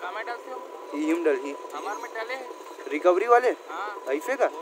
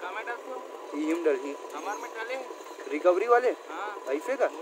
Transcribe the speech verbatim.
हिमडल ही recovery वाले ऐसे का